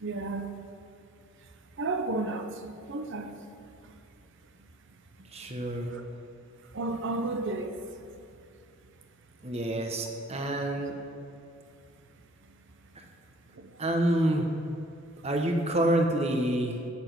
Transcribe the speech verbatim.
Yeah, I have worn out sometimes Sure. on on good days. Yes, and um, are you currently